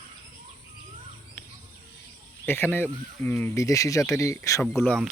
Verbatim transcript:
এখানে বিদেশি জাতেরই সবগুলো আম